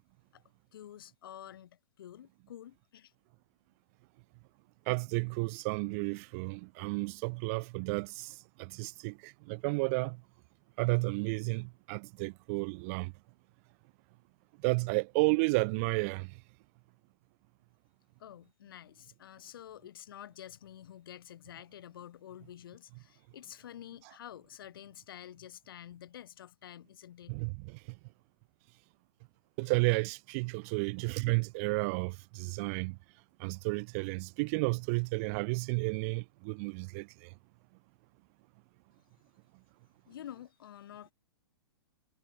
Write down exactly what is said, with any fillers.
Cues aren't cool. Cool. Art Deco sound beautiful. I'm suckler for that artistic. My grandmother had that amazing Art Deco lamp that I always admire. Oh, nice. Uh, so it's not just me who gets excited about old visuals. It's funny how certain styles just stand the test of time, isn't it? Totally, I speak to a different era of design and storytelling. Speaking of storytelling, have you seen any good movies lately? You know, uh, not